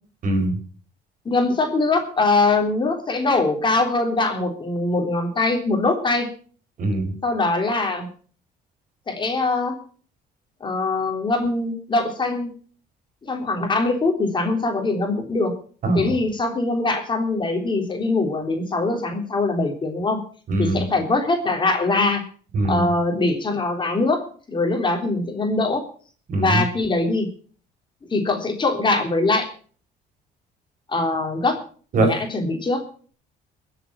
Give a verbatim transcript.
Ừm. Ngâm sấp nước, ờ, nước sẽ đổ cao hơn gạo một một ngón tay, một đốt tay. Ừm. Sau đó là sẽ ờ, ờ, ngâm đậu xanh trong khoảng ba mươi phút, thì sáng hôm sau có thể ngâm cũng được. Thế Ờ. thì sau khi ngâm gạo xong đấy thì sẽ đi ngủ, đến sáu giờ sáng hôm sau là bảy tiếng đúng không? Thì sẽ Ừm. phải vớt hết cả gạo ra, ờ, Ừm. để cho nó ráo nước, rồi lúc đó thì mình sẽ ngâm đỗ. Ừm. Và khi đấy thì thì cậu sẽ trộn gạo với lại ờ, gấc mình Gấc. đã chuẩn bị trước.